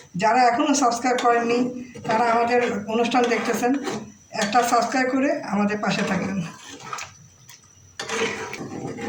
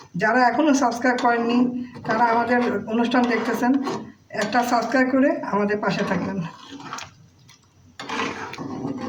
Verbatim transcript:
যারা এখনও সাবস্ক্রাইব করেননি তারা আমাদের অনুষ্ঠান দেখতেছেন, একটা সাবস্ক্রাইব করে আমাদের পাশে থাকবেন।